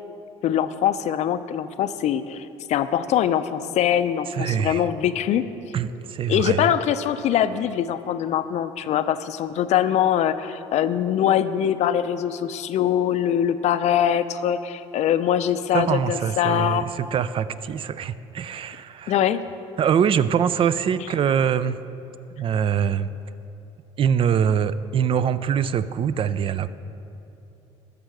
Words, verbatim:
que l'enfance, c'est vraiment que l'enfance, c'est c'est important, une enfance saine, une enfance C'est vraiment vécue. c'est Et j'ai pas vrai. l'impression qu'ils la vivent, les enfants de maintenant, tu vois, parce qu'ils sont totalement euh, euh, noyés par les réseaux sociaux, le, le paraître, euh, moi j'ai ça, toi Non, t'as ça c'est ça. super factice, oui. Ouais. Euh, oui, je pense aussi que euh, ils ne, ils n'auront plus ce goût d'aller à la